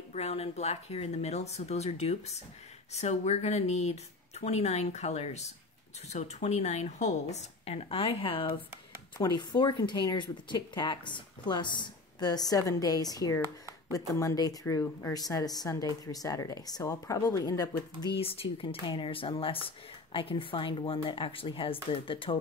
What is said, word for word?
brown and black here in the middle, so those are dupes. So we're gonna need twenty-nine colors, so twenty-nine holes, and I have twenty-four containers with the Tic Tacs plus the seven days here with the Monday through, or Sunday through Saturday. So I'll probably end up with these two containers unless I can find one that actually has the, the total